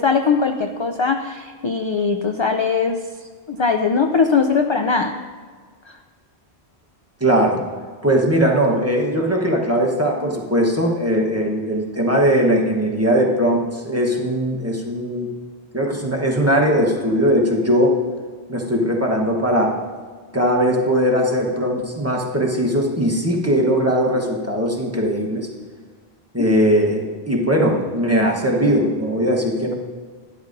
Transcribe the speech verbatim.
Sale con cualquier cosa y tú sales, o sea, dices, no, pero esto no sirve para nada. Claro, pues mira, no, eh, yo creo que la clave está, por supuesto, eh, el, el tema de la ingeniería de prompts es un, es un, creo que es, una, es un área de estudio. De hecho, yo me estoy preparando para cada vez poder hacer prompts más precisos y sí que he logrado resultados increíbles. Eh, y bueno, me ha servido, no voy a decir que no.